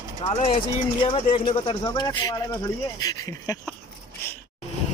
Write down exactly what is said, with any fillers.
सालो ऐसी इंडिया में देखने को तरसोगे ना, कबाड़े में खड़ी है।